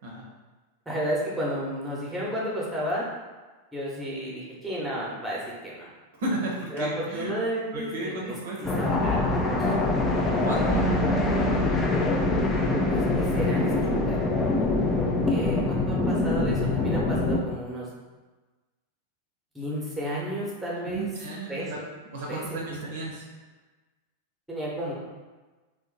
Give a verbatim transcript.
La verdad es que cuando nos dijeron cuánto costaba, yo sí dije: "Sí, no, va a decir que no". Pero ¿Por afortunadamente qué? ¿Cuánto cuesta? está caro. Pues, ¿qué será? Es que, ¿cuánto han pasado de eso? También han pasado como unos quince años, tal quince vez, años, o sea trece, o sea, ¿cuántos trece, años quizás. tenías? Tenía como